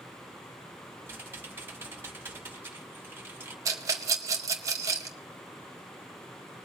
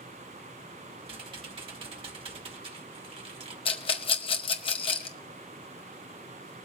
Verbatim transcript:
(no speech)